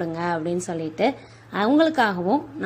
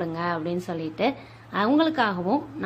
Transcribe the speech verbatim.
அப்படின்னு சொல்லிட்டு அவங்களுக்காகவும்